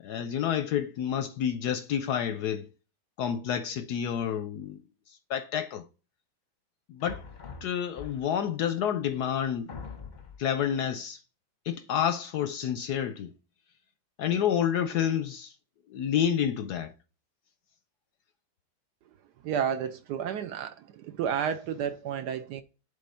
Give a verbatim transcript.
as you know, if it must be justified with complexity or spectacle. But uh, warmth does not demand cleverness, it asks for sincerity. And you know, older films leaned into that. Yeah, that's true. I mean, uh, to add to that point, I think